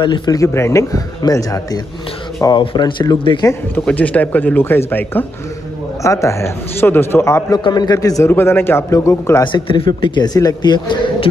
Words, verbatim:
एलिफिल की ब्रांडिंग मिल जाती है। और फ्रंट से लुक देखें तो कुछ इस टाइप का जो लुक है इस बाइक का आता है। सो so, दोस्तों आप लोग कमेंट करके ज़रूर बताना कि आप लोगों को क्लासिक थ्री फिफ्टी कैसी लगती है।